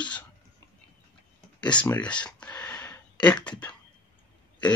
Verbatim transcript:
اسم الرسم. اكتب